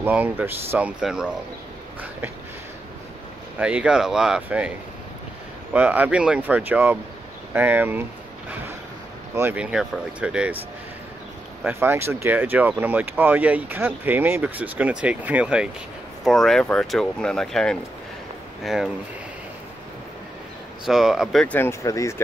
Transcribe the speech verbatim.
Long, there's something wrong. uh, you gotta laugh, eh? Well, I've been looking for a job, and I've only been here for like two days. But if I actually get a job and I'm like, oh yeah, you can't pay me because it's gonna take me like forever to open an account. Um, so I booked in for these guys.